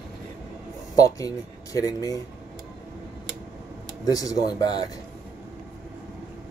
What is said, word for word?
fucking kidding me? This is going back.